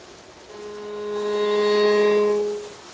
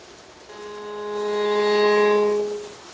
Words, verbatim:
(no speech)